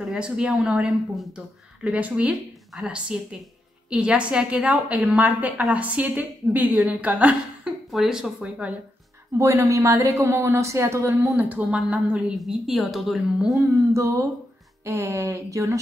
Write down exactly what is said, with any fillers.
Lo voy a subir a una hora en punto. Lo voy a subir a las siete. Y ya se ha quedado el martes a las siete vídeo en el canal. Por eso fue, vaya. Bueno, mi madre, como no sé a todo el mundo, estuvo mandándole el vídeo a todo el mundo. Eh, yo no